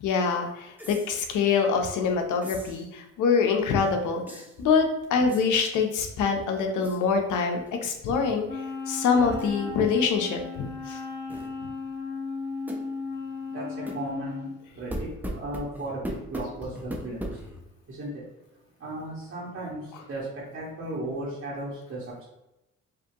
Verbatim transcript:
Yeah, the scale of cinematography were incredible, but I wish they'd spent a little more time exploring some of the relationship. That's a common critique uh, for big blockbuster films, isn't it? Uh, sometimes the spectacle overshadows the substance.